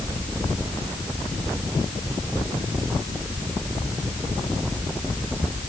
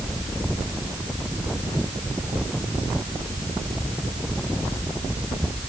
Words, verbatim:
(no speech)